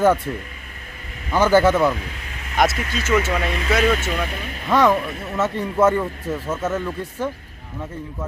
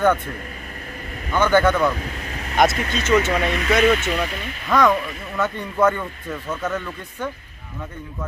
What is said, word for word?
যাচ্ছে, আমরা দেখাতে পারবো। আজকে কি চলছে, মানে ইনকোয়ারি হচ্ছে ওনাকে নিয়ে? হ্যাঁ, ওনাকে ইনকোয়ারি হচ্ছে, সরকারের লোক এসছে, ওনাকে ইনকোয়ারি